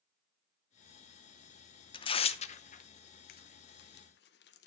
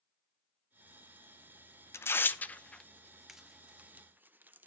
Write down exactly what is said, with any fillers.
(no speech)